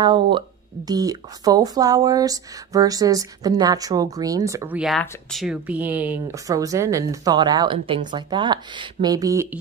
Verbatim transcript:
how the faux flowers versus the natural greens react to being frozen and thawed out and things like that. Maybe